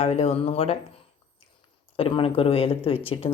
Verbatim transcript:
രാവിലെ ഒന്നും കൂടെ ഒരു മണിക്കൂർ വെയിലത്ത് വെച്ചിട്ട്